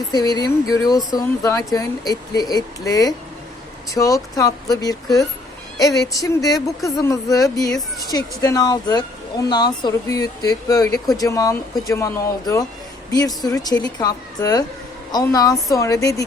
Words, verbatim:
Severim. Görüyorsun zaten etli etli. Çok tatlı bir kız. Evet, şimdi bu kızımızı biz çiçekçiden aldık. Ondan sonra büyüttük. Böyle kocaman kocaman oldu. Bir sürü çelik attı. Ondan sonra dedik